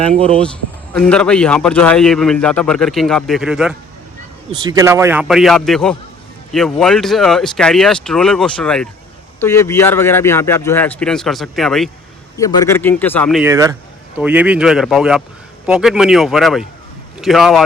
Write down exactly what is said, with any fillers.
Mango रोज़ अंदर भाई यहाँ पर जो है ये भी मिल जाता है, बर्गर किंग आप देख रहे हो उधर। उसी के अलावा यहाँ पर ये आप देखो ये वर्ल्ड स्कैरिएस्ट रोलर कोस्टर राइड, तो ये वीआर वगैरह भी यहाँ पे आप जो है एक्सपीरियंस कर सकते हैं भाई। ये बर्गर किंग के सामने ये इधर, तो ये भी इंजॉय कर पाओगे आप। पॉकेट मनी ऑफर है भाई, क्या बात।